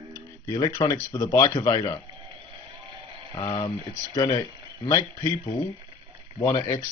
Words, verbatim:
The electronics for the Bikavator. Um, it's going to make people want to exercise.